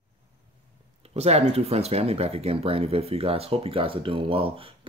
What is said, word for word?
What's happening, YouTube friends, family? Back again, brand new video for you guys. Hope you guys are doing well.